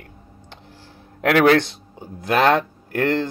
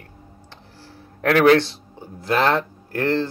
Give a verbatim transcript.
Anyways, that is